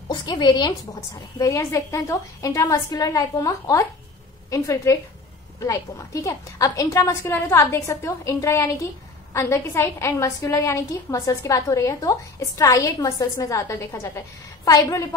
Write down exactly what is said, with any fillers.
उसके वेरिएंट्स बहुत सारे वेरिएंट्स देखते हैं। तो इंट्रामस्कुलर लाइपोमा और इन्फिल्ट्रेट लाइपोमा, ठीक है। अब इंट्रामस्कुलर है तो आप देख सकते हो, इंट्रा यानी कि अंदर की साइड एंड मस्कुलर यानी कि मसल्स की बात हो रही है, तो स्ट्राइएट मसल्स में ज्यादातर देखा जाता है। फाइब्रोलिपो